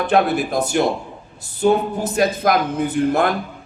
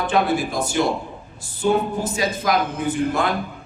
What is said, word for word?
à l'habitation, sauf pour cette femme musulmane